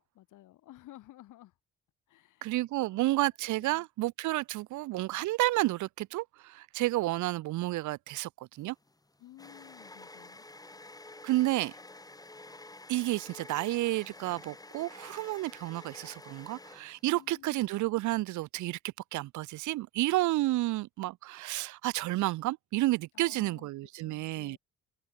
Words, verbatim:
맞아요. 그리고 뭔가 네. 제가 목표를 두고 뭔가 한 달만 노력해도 제가 원하는 몸무게가 됐었거든요. 음 네네. 근데 이게 진짜 나이가 먹고 호르몬의 변화가 있어서 그런가? '이렇게까지 음. 노력을 하는데도 어떻게 이렇게밖에 안 빠지지?' 막 이런 막 아 절망감 이런 게 느껴지는 아 거예요 요즘에.